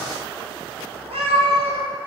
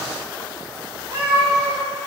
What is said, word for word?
(no speech)